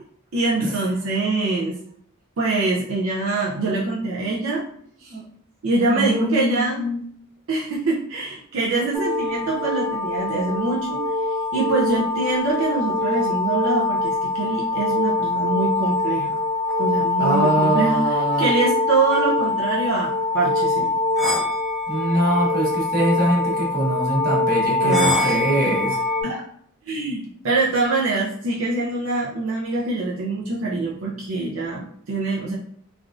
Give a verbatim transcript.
Y entonces, pues ella, yo le conté a ella y ella me dijo que ella, que ella ese sentimiento pues lo tenía desde hace mucho. Y pues yo entiendo que nosotros les hemos hablado porque es que Kelly es una persona muy compleja, o sea, muy, muy compleja. Ah, Kelly es todo lo contrario a Párchese. no, pero es que ustedes, esa gente que conocen tan bella, ¿qué es lo que es? Pero de todas maneras sigue siendo una, una amiga que yo le tengo mucho cariño porque ella tiene, o sea,